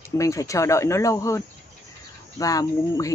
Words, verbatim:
mình phải chờ đợi nó lâu hơn. Và